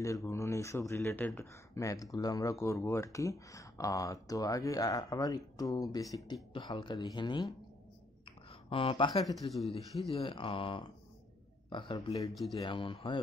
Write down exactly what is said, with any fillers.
এর গুণন এইসব রিলেটেড ম্যাথগুলো আমরা করব আর কি। তো আগে আবার একটু বেসিকটি একটু হালকা দেখে নিই। পাখার ক্ষেত্রে যদি দেখি যে পাখার ব্লেড যদি এমন হয়